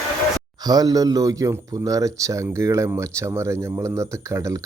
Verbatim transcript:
hello ലോകം പുന്നാര ചങ്കുകളെ മച്ചാമാരെ നമ്മൾ ഇന്നത്തെ കടൽ